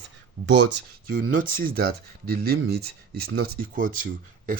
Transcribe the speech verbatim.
but you notice that the limit is not equal to f